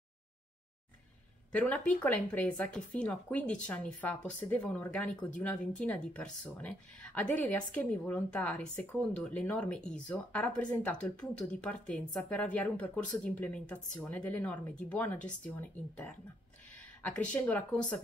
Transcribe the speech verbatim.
Per una piccola impresa che fino a quindici anni fa possedeva un organico di una ventina di persone, aderire a schemi volontari secondo le norme I S O ha rappresentato il punto di partenza per avviare un percorso di implementazione delle norme di buona gestione interna. Accrescendo la consapevolezza